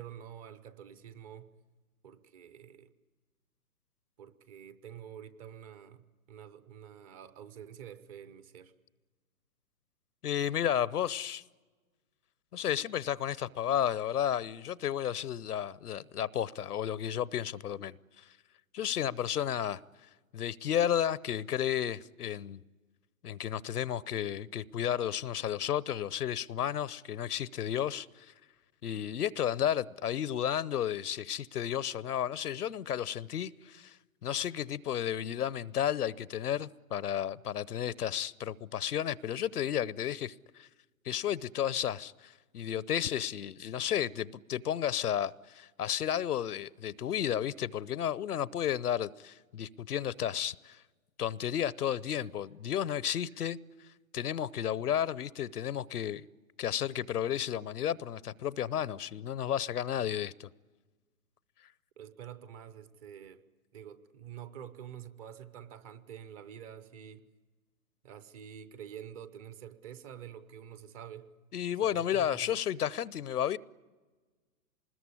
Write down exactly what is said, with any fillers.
no al catolicismo porque, porque tengo ahorita una, una, una ausencia de fe en mi ser. Y mira, vos, no sé, siempre estás con estas pavadas, la verdad, y yo te voy a hacer la, la, la posta, o lo que yo pienso por lo menos. Yo soy una persona de izquierda que cree en, en que nos tenemos que, que cuidar los unos a los otros, los seres humanos, que no existe Dios. Y, y esto de andar ahí dudando de si existe Dios o no, no sé, yo nunca lo sentí. No sé qué tipo de debilidad mental hay que tener para, para tener estas preocupaciones, pero yo te diría que te dejes, que sueltes todas esas idioteces y, y no sé, te, te pongas a, a hacer algo de, de tu vida, ¿viste? Porque no, uno no puede andar discutiendo estas tonterías todo el tiempo. Dios no existe, tenemos que laburar, ¿viste? Tenemos que, que hacer que progrese la humanidad por nuestras propias manos y no nos va a sacar nadie de esto. Pero espera, Tomás, este, digo, no creo que uno se pueda hacer tan tajante en la vida así, así creyendo tener certeza de lo que uno se sabe. Y bueno, mira, yo soy tajante y me va bien.